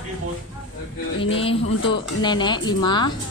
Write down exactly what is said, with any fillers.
Ini untuk nenek lima.